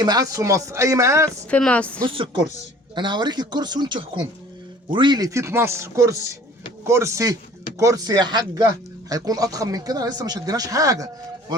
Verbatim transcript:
مقاس في مصر، اي مقاس في مصر. بص الكرسي، انا هوريك الكرسي وانت احكمي. قولي لي في في مصر كرسي كرسي كرسي يا حاجه هيكون اضخم من كده؟ لسه ما شديناش حاجه.